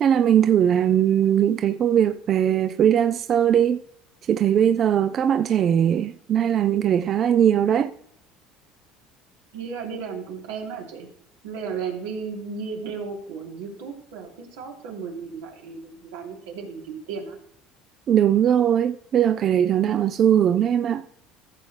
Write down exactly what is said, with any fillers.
Hay là mình thử làm những cái công việc về freelancer đi. Chị thấy bây giờ các bạn trẻ hay làm những cái đấy khá là nhiều đấy. Đi là đi làm content đó hả chị? Đây là làm vi- video của YouTube và TikTok xong rồi mình lại làm như thế để mình kiếm tiền á. Đúng rồi, bây giờ cái đấy nó đang là xu hướng đấy em ạ.